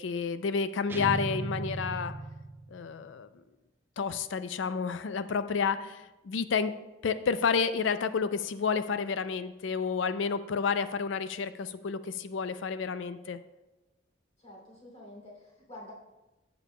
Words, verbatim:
che deve cambiare in maniera, uhm, tosta diciamo la propria vita in per per fare in realtà quello che si vuole fare veramente, o almeno provare a fare una ricerca su quello che si vuole fare veramente. Certo, assolutamente. Guarda